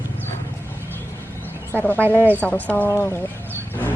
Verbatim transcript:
ใส่ลงไปเลยสองซอง